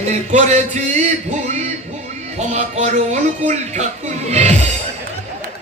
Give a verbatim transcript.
করেছি ভুল ক্ষমা করো অনুকূল ঠাকুর।